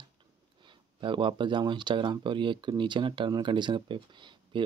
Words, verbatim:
वापस जाऊँगा इंस्टाग्राम पे और ये नीचे ना टर्म एंड कंडीशन पे, पे